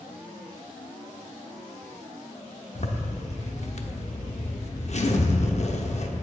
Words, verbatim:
(no speech)